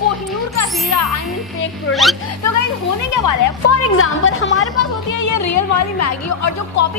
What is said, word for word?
कोहिनूर का हीरा I mean fake product. तो guys होने के वाले हैं, फॉर एग्जांपल हमारे पास होती है ये रियल वाली मैगी और जो कॉपी